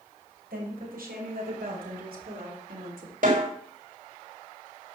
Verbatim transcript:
Then put the chamois leather belt under his pillow and unzip it.